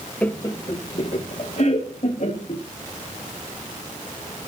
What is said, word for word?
(no speech)